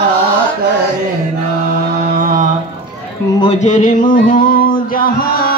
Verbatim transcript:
करना, मुजरिम हूँ जहाँ